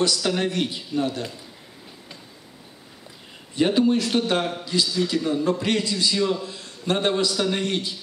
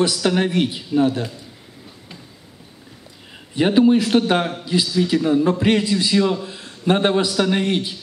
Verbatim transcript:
Восстановить надо. Я думаю, что да, действительно, но прежде всего надо восстановить